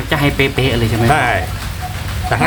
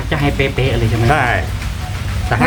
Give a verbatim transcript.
จะให้เป๊ะๆเลยใช่ไหมใช่